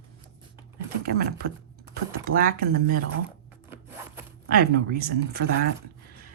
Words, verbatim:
I think I'm going to put, put the black in the middle. I have no reason for that.